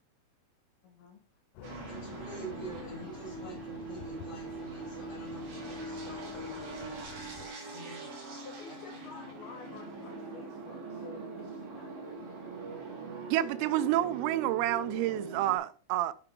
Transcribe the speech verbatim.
Uh-huh. It's really good, and it just like completely blank for me, so I don't know where to start. Yeah, but there was no ring around his uh uh